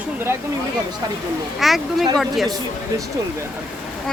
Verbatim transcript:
সুন্দর, একদম ইউনিক হবে শাড়ির জন্য, একদমই গর্জিয়াস, বেশি চলবে।